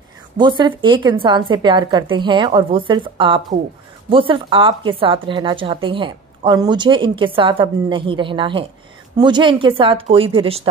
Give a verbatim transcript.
वो सिर्फ एक इंसान से प्यार करते हैं और वो सिर्फ आप हो। वो सिर्फ आपके साथ रहना चाहते हैं और मुझे इनके साथ अब नहीं रहना है। मुझे इनके साथ कोई भी रिश्ता